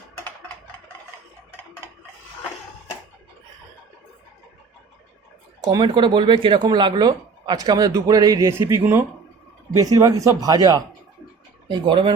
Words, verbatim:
Comment করে বলবে কীরকম লাগলো আজকে আমাদের দুপুরের এই রেসিপিগুলো। বেশিরভাগই সব ভাজা, এই গরমের